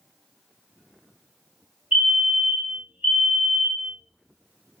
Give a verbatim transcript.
(no speech)